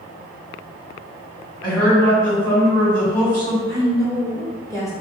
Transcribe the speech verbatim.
I heard not the thunder of the hoofs of... I know. Yes.